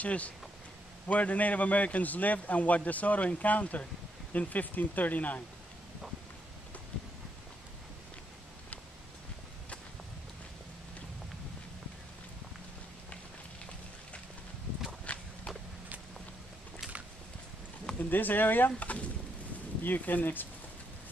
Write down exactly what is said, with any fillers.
is where the Native Americans lived and what De Soto encountered in fifteen thirty-nine. In this area, you can